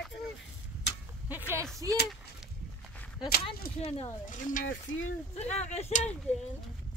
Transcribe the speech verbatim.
خشیه؟ قشنگ میشنه. این مرسیه؟ چقدر قشنگه؟